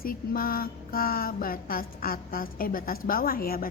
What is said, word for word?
sigma K batas atas eh batas bawah ya.